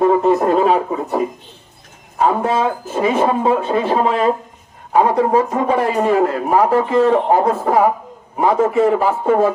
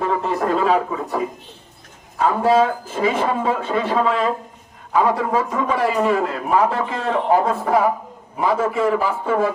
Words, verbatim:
Seminar করেছি আমরা। সেই সেই সময়ে আমাদের মধ্যপাড়া ইউনিয়নে মাদকের অবস্থা, মাদকের বাস্তবতা